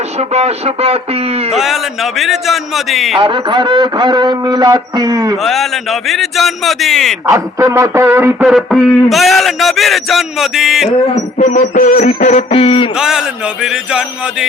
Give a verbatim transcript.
শুভ শুভ দিন দয়াল নবীর জন্মদিন আর ঘরে ঘরে মিলাদ দিন দয়াল নবীর জন্মদিন আজকে মোটরিতের দিন দয়াল নবীর জন্মদিন আজকে মোটরিতের দিন দয়াল নবীর জন্মদিন।